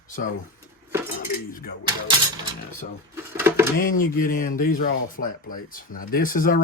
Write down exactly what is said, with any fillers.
So these go with those. So then you get in, these are all flat plates. Now this is a